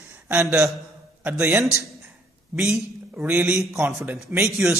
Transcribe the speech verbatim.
and uh, at the end, be really confident. Make your